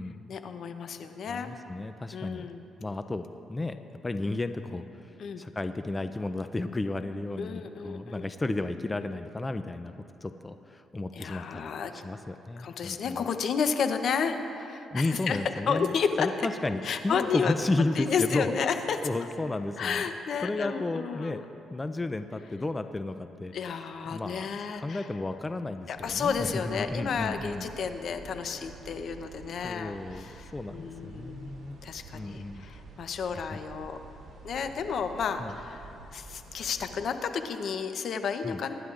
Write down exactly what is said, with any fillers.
ね、思いますよね。思いますね、確かに。うん。まあ、あと、ね、やっぱり人間ってこう、うん。社会的な生き物だってよく言われるよううんに、こう、なんかうんうん。一人では生きられないのかなみたいなことちょっと思っいてしまったりや、しますよね。ほんとですね、心地いいんですけどね。うん、そうなんですよ本ね。それ人はね、確かに、ね、本人は心地いいんで心地いいですけど、すよね。そう、そうなんですよね。そね、れがこう、ね、うん。何十年経ってどうなってるのかって、いや、まあ、考ね。えても分からないんでいや、そうすけどね。ですよね。うんうん今現時うん。点で楽しいっていうのでね。そう、そううなんですよーん、ね。確かに。うんうん。ま、将来はい。をね、でも、まはい。あ、すきしたくなった時にすればいいはい。のか